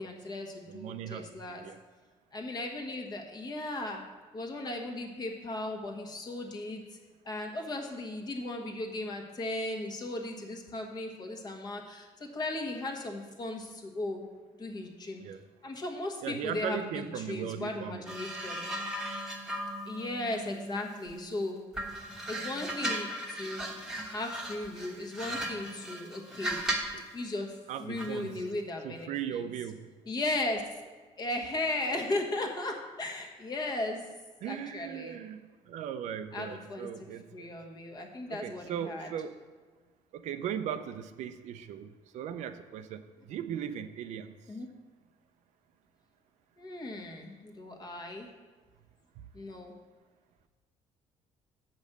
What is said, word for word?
I decided to do Money has to do, Teslas. yeah. I mean, I even knew that, yeah, it was one that even did PayPal, but he sold it. And obviously, he did one video game at ten, he sold it to this company for this amount. So clearly, he had some funds to oh, do his dream. Yes. I'm sure most Yeah, he people they actually have came big from a dreams, wealthy wide family. imagination. Yes, exactly. So it's one thing to have free will, it's one thing to okay use your Have the free will in a funds way that to free your will. benefits. Yes. eh yes, actually. Oh my Have the God. funds So to it's free your will. I think that's okay. what he So had. so okay, going back to the space issue. So let me ask a question. Do you believe in aliens? Hmm. Do I? No.